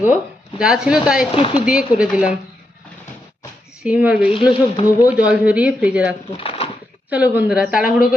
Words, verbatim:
গো যা ছিল তা একটু একটু দিয়ে করে দিলাম। সিম আর এগুলো সব ধোবো, জল ঝরিয়ে ফ্রিজে রাখবো। চলো বন্ধুরা তাড়াহুড়ো